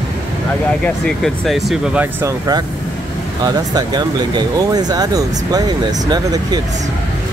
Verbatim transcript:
I, I guess you could say Superbikes on crack. Oh, that's that gambling game. Always adults playing this, never the kids.